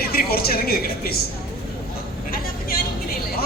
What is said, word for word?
ഇത്തിരി കുറച്ച് ഇറങ്ങി നിൽക്കണം പ്ലീസ്. ആ